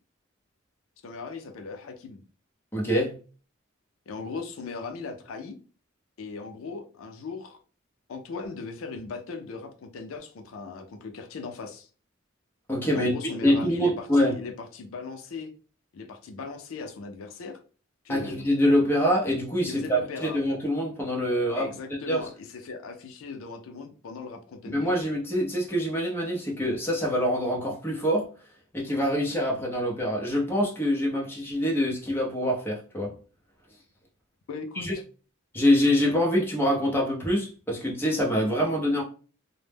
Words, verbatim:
Son meilleur ami s'appelle euh, Hakim. Ok. Et en gros, son meilleur ami l'a trahi. Et en gros, un jour, Antoine devait faire une battle de rap contenders contre, un, contre le quartier d'en face. Ok, Et en mais gros, son et meilleur tout le ami, il est monde, parti, ouais. il est parti balancer, il est parti balancer à son adversaire, tu Ah, vois, qui faisait de l'opéra et du coup il qui s'est faisait fait de afficher l'opéra. devant tout le monde pendant le rap Exactement. Contenders. Il s'est fait afficher devant tout le monde pendant le rap Mais moi, contenders. j'ai- tu sais tu sais ce que j'imagine, Manil, c'est que ça, ça va le rendre encore plus fort et qu'il va réussir après dans l'opéra. Je pense que j'ai ma petite idée de ce qu'il va pouvoir faire, tu vois. Ouais, écoute. Juste, j'ai j'ai- j'ai pas envie que tu me racontes un peu plus parce que tu sais, ça m'a vraiment donné envie.